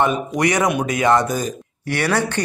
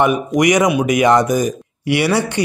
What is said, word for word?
உயர முடியாது. எனக்கு